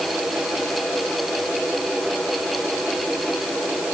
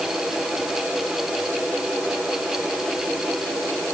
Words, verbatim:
(no speech)